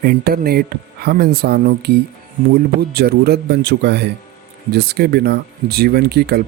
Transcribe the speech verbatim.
internet हम इंसानों की मूलभूत ज़रूरत बन चुका है, जिसके बिना जीवन की कल्पना